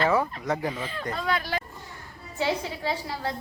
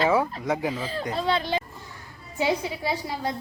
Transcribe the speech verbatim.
લગ્ન વખતે જય શ્રી કૃષ્ણ.